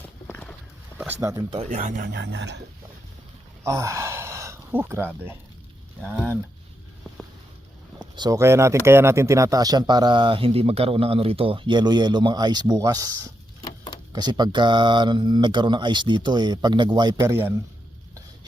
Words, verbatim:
Taas natin to. Yan, yan, yan, yan. Ah, uh, grabe. Yan. So kaya natin kaya natin tinataas yan para hindi magkaroon ng ano rito, yellow-yellow mga ice bukas. Kasi pagka nagkaroon ng ice dito eh, pag nag-wiper yan,